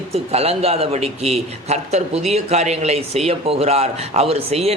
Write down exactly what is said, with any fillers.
கலங்காதபடிக்கு கர்த்தர் புதிய காரியங்களை செய்ய போகிறார். அவர் செய்ய